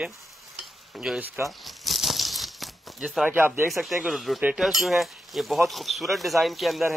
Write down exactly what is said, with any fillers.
जो इसका जिस तरह के आप देख सकते हैं कि रोटेटर्स जो है ये बहुत खूबसूरत डिजाइन के अंदर है।